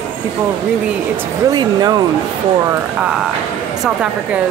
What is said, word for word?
People really, it's really known for uh, South Africa's